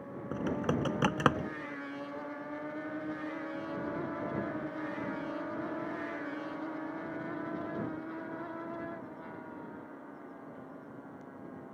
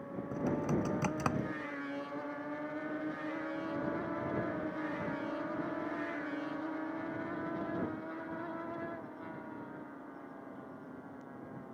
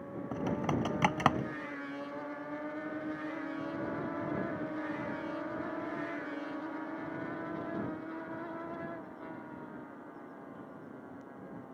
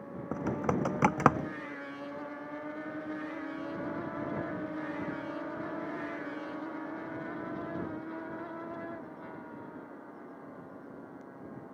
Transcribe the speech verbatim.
(no speech)